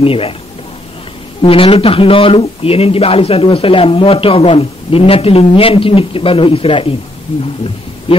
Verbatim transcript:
ni weer ñu ne lu tax loolu yeneen bi alayhi salaatu wasalaam moo toogoon di nettali ñeenti nit ci banu Israil